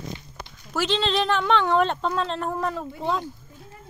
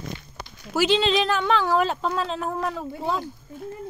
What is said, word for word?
Pwede na din na, ma. Nga wala pa man na nahuman og kuwan.